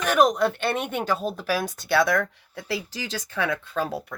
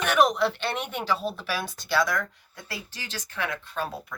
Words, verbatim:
little of anything to hold the bones together that they do just kind of crumble pretty